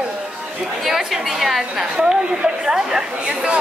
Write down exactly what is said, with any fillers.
Не очень приятно. Я думаю,